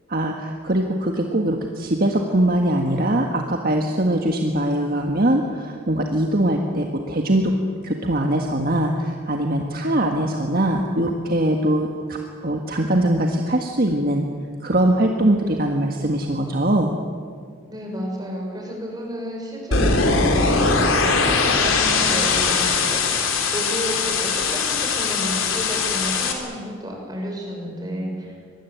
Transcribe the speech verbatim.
아 그리고 그게 꼭 이렇게 집에서뿐만이 아니라 아까 말씀해 주신 바에 의하면 뭔가 이동할 때 뭐 대중도 교통 안에서나 아니면 차 안에서나 요렇게도 가 어 잠깐 잠깐씩 할 수 있는 그런 활동들이라는 말씀이신 거죠? 네 맞아요. 그래서 그거는 실제로 어 말씀하신 대로 저도 그렇게 습관적으로 하는 방법 같은 거 하나만 더 알려주셨는데